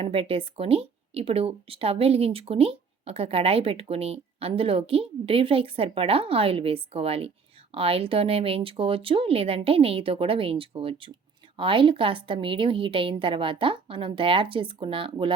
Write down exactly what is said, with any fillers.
పెట్టేసుకొని ఇప్పుడు స్టవ్ వెలిగించుకుని ఒక కడాయి పెట్టుకుని అందులోకి డీప్ ఫ్రైకి సరిపడా ఆయిల్ వేసుకోవాలి. ఆయిల్తోనే వేయించుకోవచ్చు, లేదంటే నెయ్యితో కూడా వేయించుకోవచ్చు. ఆయిల్ కాస్త మీడియం హీట్ అయిన తర్వాత మనం తయారు చేసుకున్న గులాబ్